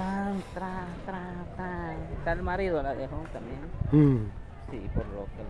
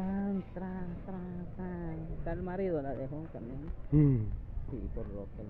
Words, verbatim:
Tra, tra, tra. Está el marido, la dejó también. Mm. Sí, por lo que